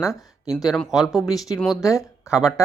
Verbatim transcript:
না, কিন্তু এরকম অল্প বৃষ্টির মধ্যে খাবারটা